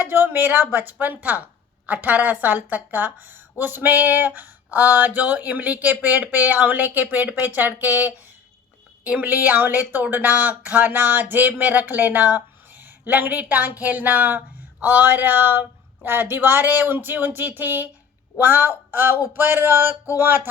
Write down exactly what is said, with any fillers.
जो मेरा बचपन था अठारह साल तक का, उसमें जो इमली के पेड़ पे, आंवले के पेड़ पे चढ़ के इमली आंवले तोड़ना, खाना, जेब में रख लेना, लंगड़ी टांग खेलना, और दीवारें ऊंची ऊंची थी, वहाँ ऊपर कुआं था।